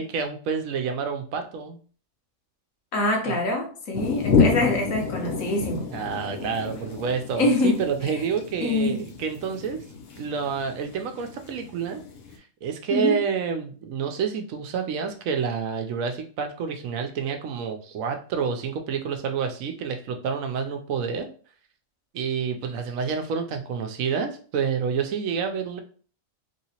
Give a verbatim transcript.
que a un pez le llamaron pato. Ah, claro, sí, ese ese es conocidísimo. Ah, claro, por supuesto. Sí, pero te digo que, Y que entonces lo- el tema con esta película es ujú. que no sé si tú sabías que la Jurassic Park original tenía como cuatro o cinco películas, algo así, que la explotaron a más no poder. Y pues las demás ya no fueron tan conocidas, pero yo sí llegué a ver una.